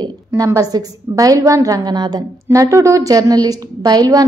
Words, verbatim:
Number six బైల్వాన్ Ranganathan. నటుడు, journalist బైల్వాన్